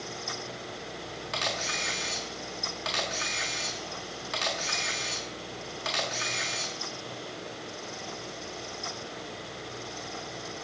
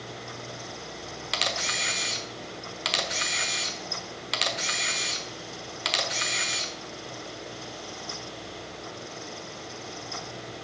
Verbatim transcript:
(no speech)